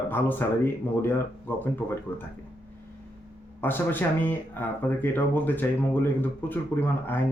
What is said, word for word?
ভালো salary Mongolia government provide করে থাকে। পাশাপাশি আমি আপনাদেরকে এটাও বলতে চাই, মঙ্গোলিয়া কিন্তু প্রচুর পরিমাণ আইন